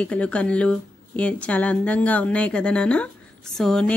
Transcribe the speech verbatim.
కళ్ళు చాలా అందంగా ఉన్నాయి కదా నాన్న. సో